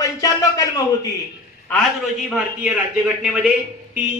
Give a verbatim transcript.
पंच्याण्णव कलम होती. आज रोजी भारतीय राज्यघटनेमध्ये तीन